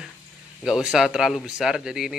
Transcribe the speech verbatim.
nggak usah terlalu besar, jadi ini